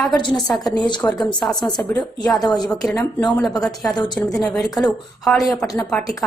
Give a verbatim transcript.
నాగార్జున సాగర్ నియోజకవర్గం శాసనసభ్యుడు యాదవ యువకిరణం నోముల భగత్ యాదవ్ జన్మదిన వేడుకలు హాలియా పట్టణ పార్టీ